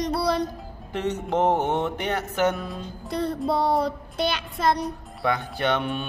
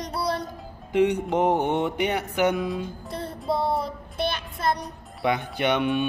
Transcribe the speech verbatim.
buồn tư bồ tẹt sân tư bồ tẹt sân và chấm